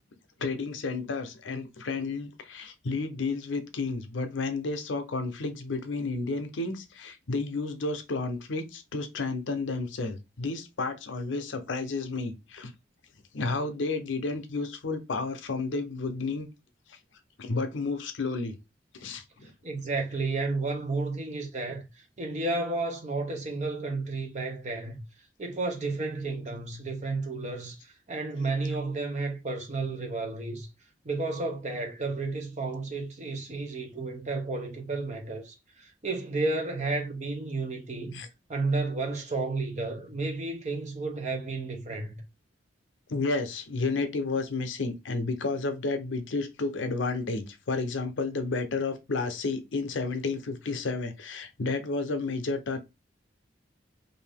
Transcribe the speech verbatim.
trading centers, and friendly deals with kings. But when they saw conflicts between Indian kings, they used those conflicts to strengthen themselves. This part always surprises me how they didn't use full power from the beginning but moved slowly. Exactly. And one more thing is that India was not a single country back then. It was different kingdoms, different rulers, and many of them had personal rivalries. Because of that, the British found it is easy to enter political matters. If there had been unity under one strong leader, maybe things would have been different. Yes, unity was missing, and because of that, British took advantage. For example, the Battle of Plassey in seventeen fifty-seven, that was a major tu-